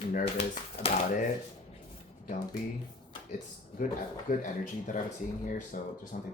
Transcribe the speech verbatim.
nervous about it. Don't be. It's good good energy that I'm seeing here, so there's something